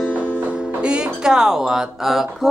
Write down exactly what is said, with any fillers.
Ikaw at ako.